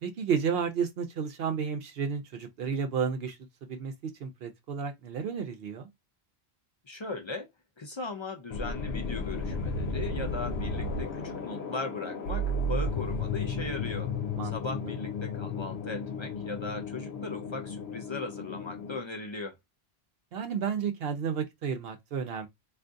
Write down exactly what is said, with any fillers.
Peki gece vardiyasında çalışan bir hemşirenin çocuklarıyla bağını güçlü tutabilmesi için pratik olarak neler öneriliyor? Şöyle, kısa ama düzenli video görüşmeleri ya da birlikte küçük notlar bırakmak bağı korumada işe yarıyor. Sabah Mantıklı. birlikte kahvaltı etmek ya da çocuklara ufak sürprizler hazırlamak da öneriliyor. Yani bence kendine vakit ayırmak da önemli.